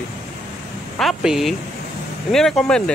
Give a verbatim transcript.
Tapi ini rekomendasi